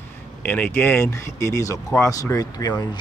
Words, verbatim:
And again, it is a Chrysler three hundred